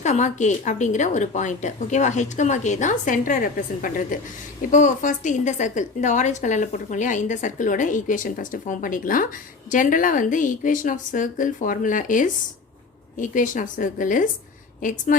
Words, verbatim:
Comma K அப்படிங்கிற ஒரு point. ஓகேவா, ஹெச் கமா கே தான் சென்டரை ரெப்ரசென்ட் பண்ணுறது. இப்போது ஃபஸ்ட்டு இந்த சர்க்கிள், இந்த ஆரஞ்ச் கலரில் போட்டிருக்கோம் இல்லையா, இந்த சர்க்கிளோட ஈக்குவேஷன் ஃபஸ்ட்டு ஃபார்ம் பண்ணிக்கலாம். ஜென்ரலாக வந்து equation of circle formula is equation of circle is X